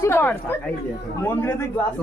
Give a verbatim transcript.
মন্দিরে গ্লাস